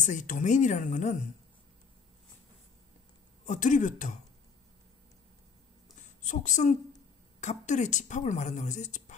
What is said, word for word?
그래서 이 도메인이라는 것은 어트리뷰터, 속성 값들의 집합을 말한다고 그러죠. 집합.